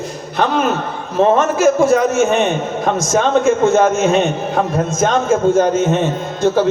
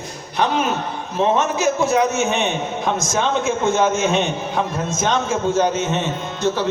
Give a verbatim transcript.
हम मोहन के पुजारी हैं, हम श्याम के पुजारी हैं, हम घनश्याम के पुजारी हैं, जो कभी